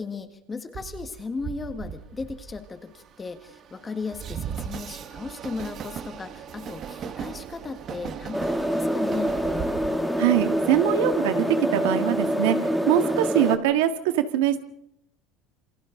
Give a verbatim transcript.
に難しい専門用語が出てきちゃった時って分かりやすく説明し直してもらうコツとか、あと聞き返し方って何かありますかね？はい、専門用語が出てきた場合はですね、もう少し分かりやすく説明し